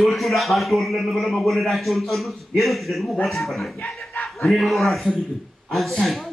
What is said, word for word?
ቶቹ ባልተወለደ ብለው መወለዳቸውን ጸሉት የሩት ደግሞ ሞት ይፈልጋል እኔ ነው ራስ ፈልግ አንሳይ